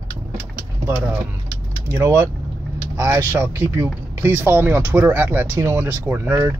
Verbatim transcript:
But um, you know what? I shall keep you. Please follow me on Twitter at Latino underscore nerd.